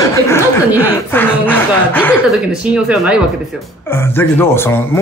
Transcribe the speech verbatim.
え、ふたつにそのなんか出てった時の信用性はないわけですよ。だけどその